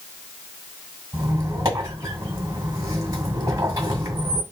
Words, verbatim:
(no speech)